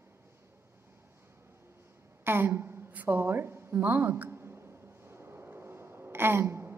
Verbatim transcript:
M for mug. M